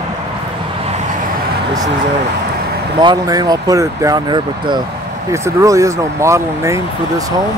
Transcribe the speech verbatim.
This is uh, the model name. I'll put it down there, but uh, like I said, there really is no model name for this home.